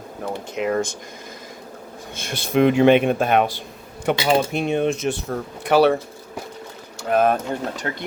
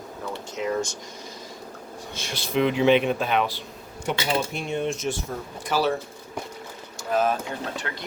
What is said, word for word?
No one cares. It's just food you're making at the house. A couple jalapenos just for color. Uh, here's my turkey.